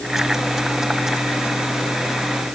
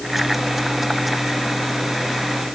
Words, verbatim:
(no speech)